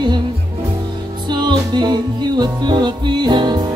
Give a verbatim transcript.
Told me you were through with me.